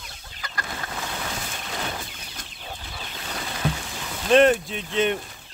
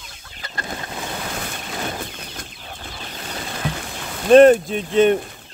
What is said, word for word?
Ne, J J.